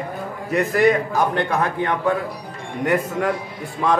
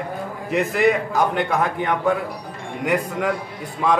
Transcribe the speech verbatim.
जैसे आपने कहा कि यहाँ पर नेशनल स्मारक